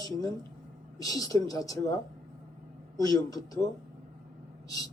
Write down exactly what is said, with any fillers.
수 있는 시스템 자체가 우연부터